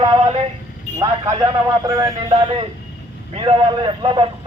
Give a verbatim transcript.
రావాలి, నా ఖజానా మాత్రమే నిండాలి, బీద వాళ్ళు ఎట్లా బతుకుతారు